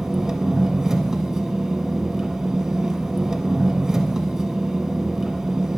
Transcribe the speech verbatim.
(no speech)